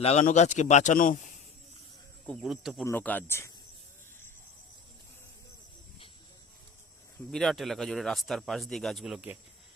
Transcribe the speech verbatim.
লাগানো গাছকে বাঁচানো খুব গুরুত্বপূর্ণ কাজ। বিরাট এলাকা জুড়ে রাস্তার পাশ দিয়ে গাছগুলোকে